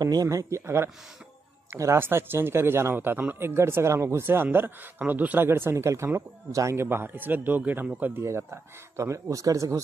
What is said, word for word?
का नियम है कि अगर रास्ता चेंज करके जाना होता है तो हम लोग एक गेट से अगर हम लोग घुसे अंदर हम लोग दूसरा गेट से निकल के हम लोग जाएंगे बाहर, इसलिए दो गेट हम लोग का दिया जाता है। तो हमें उस गेट से घुस